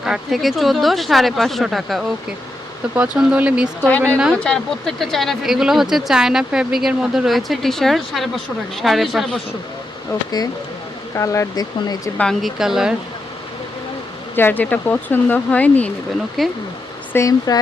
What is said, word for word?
আট থেকে চোদ্দো সাড়ে পাঁচশো টাকা। ওকে, তো পছন্দ হলে মিস করবেন না। প্রত্যেকটা চায়না, এগুলো হচ্ছে চায়না ফ্যাব্রিকের মধ্যে রয়েছে টি শার্ট সাড়ে পাঁচশো টাকা, সাড়ে পাঁচশো। ওকে, কালার দেখুন, এই যে বাঙ্গি কালার, যার যেটা পছন্দ হয় নিয়ে নেবেন। ওকে, সেম প্রাইস।